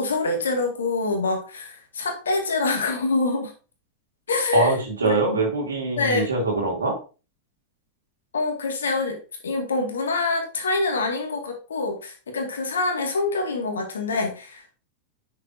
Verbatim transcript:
소리 지르고 막 삿대질하고 아 네. 진짜요? 네. 외국인이셔서 그런가? 어 글쎄요. 이게 뭐 문화 차이는 아닌 것 같고 약간 그 사람의 성격인 것 같은데